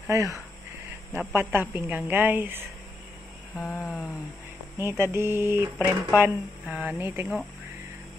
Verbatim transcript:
Ayo, napatah pinggang guys. Ha, ni tadi perempan. Ha, ni tengok